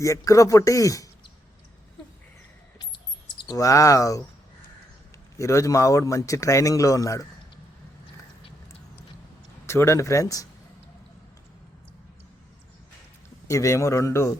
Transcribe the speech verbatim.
ఎక్కడ పొట్టి వావ్. ఈరోజు మా వాడు మంచి ట్రైనింగ్లో ఉన్నాడు. చూడండి ఫ్రెండ్స్, ఇవేమో రెండు